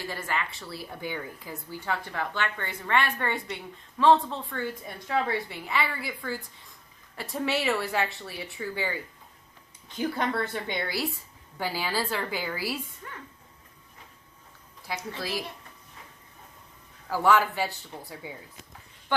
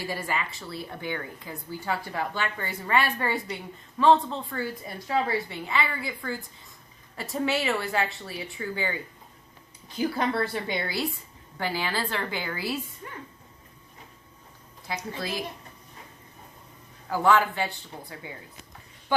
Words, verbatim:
that is actually a berry, because we talked about blackberries and raspberries being multiple fruits and strawberries being aggregate fruits. A tomato is actually a true berry. Cucumbers are berries. Bananas are berries. Hmm. Technically, a lot of vegetables are berries.